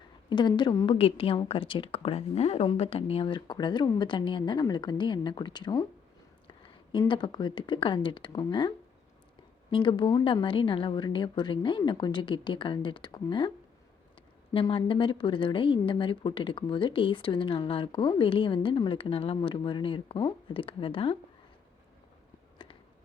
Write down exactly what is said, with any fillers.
இதை வந்து ரொம்ப கெட்டியாகவும் கரைச்சி எடுக்கக்கூடாதுங்க, ரொம்ப தண்ணியாகவும் இருக்கக்கூடாது. ரொம்ப தண்ணியாக இருந்தால் நம்மளுக்கு வந்து எண்ணெய் குடிச்சிடும். இந்த பக்குவத்துக்கு கலந்து எடுத்துக்கோங்க. நீங்கள் போண்டா மாதிரி நல்லா உருண்டையாக போடுறீங்கன்னா இன்னும் கொஞ்சம் கெட்டியாக கலந்து எடுத்துக்கோங்க. நம்ம அந்த மாதிரி போடுறத விட இந்த மாதிரி போட்டு எடுக்கும்போது டேஸ்ட் வந்து நல்லாயிருக்கும். வெளியே வந்து நம்மளுக்கு நல்லா மொறு மொறுன்னு இருக்கும். அதுக்காக தான்